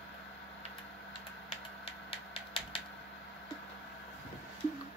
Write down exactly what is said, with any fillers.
(no speech)